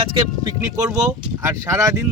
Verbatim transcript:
আজকে পিকনিক করব আর সারা দিন